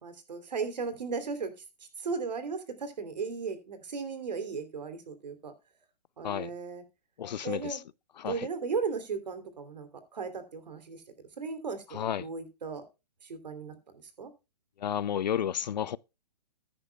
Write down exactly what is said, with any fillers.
まあ、ちょっと最初の禁断症状ききつそうではありますけど、確かに、えいえなんか睡眠にはいい影響ありそうというか。ははい。え。おすすえ、でめです。はえ、で、い。なんか夜の習慣とかもなんか変えたっていうお話でしたけど、それに関してははい。どういった習慣になったんですか？いや、もう夜はスマホ